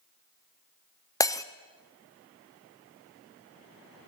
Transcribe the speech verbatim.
(no speech)